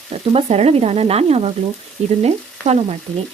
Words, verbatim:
ತುಂಬ ಸರಳ ವಿಧಾನ. ನಾನು ಯಾವಾಗಲೂ ಇದನ್ನೇ ಫಾಲೋ ಮಾಡ್ತೀನಿ.